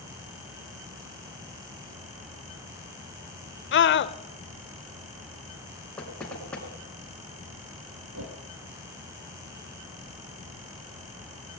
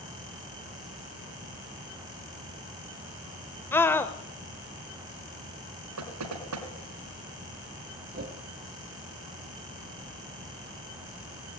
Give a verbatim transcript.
Ah!